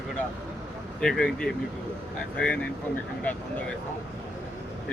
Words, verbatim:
కూడా సేకరించి మీకు సరైన ఇన్ఫర్మేషన్గా పొందవేస్తాం.